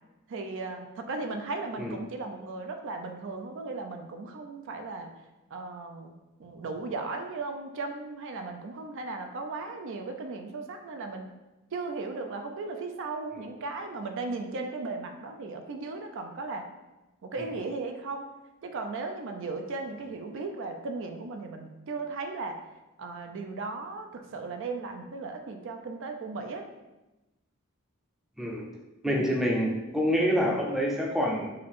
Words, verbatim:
Thì, ờ, thật ra thì mình thấy là mình cũng Ừm. chỉ là một người rất là bình thường thôi, có nghĩa là mình cũng không phải là, ờ, ừm, đủ giỏi như ông Trump, hay là mình cũng không thể nào là có quá nhiều cái kinh nghiệm sâu sắc, nên là mình chưa hiểu được là hông biết là phía sau những Ừm. cái mà mình đang nhìn trên cái bề mặt đó thì ở phía dưới nó còn có là một cái ý nghĩa Ừm. gì hay không. Chứ còn nếu như mà dựa trên những cái hiểu biết và kinh nghiệm của mình thì mình chưa thấy là, ờ, điều đó thực sự là đem lại một cái lợi ích gì cho kinh tế của Mỹ ấy. Ừm, mình thì mình cũng nghĩ là ông đấy sẽ còn